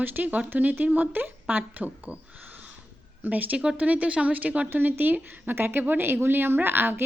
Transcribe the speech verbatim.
সামষ্টিক অর্থনীতির মধ্যে পার্থক্য। ব্যষ্টিক অর্থনীতি ও সামষ্টিক অর্থনীতি কাকে বলে এগুলি আমরা আগে